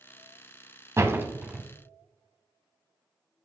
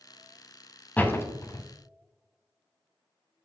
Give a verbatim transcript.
(no speech)